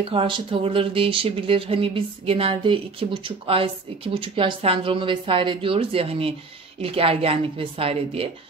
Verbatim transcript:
karşı tavırları değişebilir. Hani biz genelde iki buçuk ay, iki buçuk yaş sendromu vesaire diyoruz ya, hani ilk ergenlik vesaire diye.